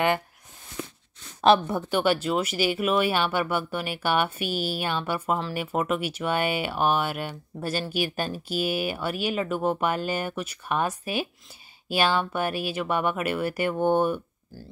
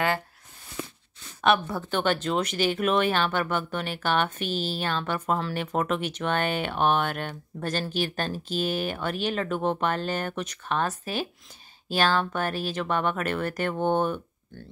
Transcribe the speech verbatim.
है। अब भक्तों का जोश देख लो, यहाँ पर भक्तों ने काफ़ी यहाँ पर हमने फ़ोटो खिंचवाए और भजन कीर्तन किए। और ये लड्डू गोपाल कुछ खास थे। यहाँ पर ये जो बाबा खड़े हुए थे वो